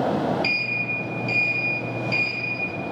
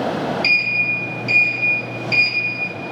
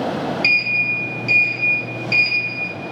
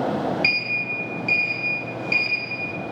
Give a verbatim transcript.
(no speech)